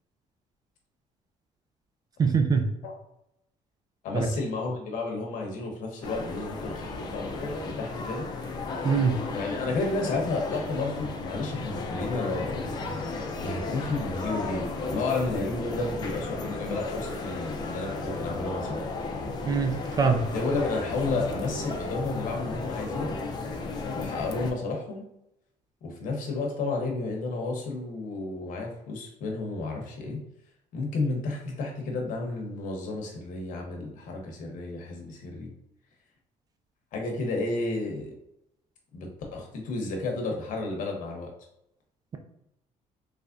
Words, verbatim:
امثل معاهم اني بعمل اللي هم عايزينه، وفي نفس الوقت الناس برضه مستمتعه وكده من تحت كده. امم. يعني انا فاكر ان ساعتها وقت ما ادخل، معلش احنا في كلنا يعني ممكن يجيبوا ايه، الله اعلم اللي هيجيبوا ده ممكن يبقى صعب، ممكن يبقى واثق في ان انا كنت بعمله مثلا. امم. فاهم. زي ما بقول لك انا هحاول امثل قدامهم اللي بعمل اللي هم عايزينه، واحقق لهم مصالحهم، وفي نفس الوقت طبعا ايه، بما ان انا واصل ومعايا فلوس منهم وما اعرفش ايه، ممكن من تحت لتحت كده ابدا اعمل منظمه سريه، اعمل حركه سريه، حزب سري، حاجه كده ايه، بالتخطيط والذكاء تقدر تحرر البلد مع الوقت.